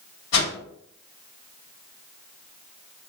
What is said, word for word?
(no speech)